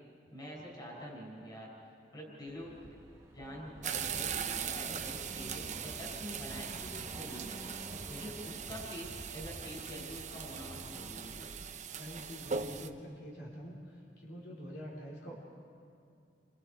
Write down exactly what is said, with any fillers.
मैं ऐसा चाहता नहीं हूँ यार, मतलब दिलो जान बनाए उसका फेस ऐसा फेस वैल्यू उसका होना। मैं इस चीज़ को मतलब ये चाहता हूँ कि वो जो दो हज़ार अट्ठाईस का